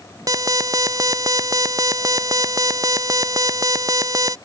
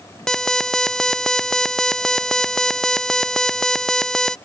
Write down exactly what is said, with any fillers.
(no speech)